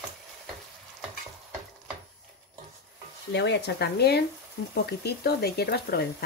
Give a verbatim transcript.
Le voy a echar también un poquitito de hierbas provenzanas.